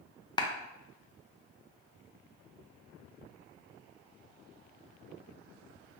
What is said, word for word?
(no speech)